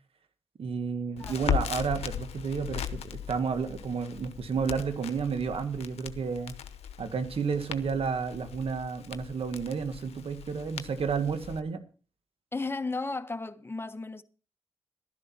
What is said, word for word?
Y, y bueno, ahora, perdón que te digo, pero es que estábamos hablando, como nos pusimos a hablar de comida, me dio hambre. Yo creo que acá en Chile son ya la- las una, van a ser las una y media, no sé en tu país qué hora es, no sé a qué hora almuerzan allá. No, acaba más o menos.